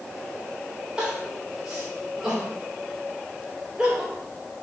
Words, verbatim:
Oh.